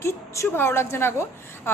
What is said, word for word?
কিচ্ছু ভালো লাগছে না গো।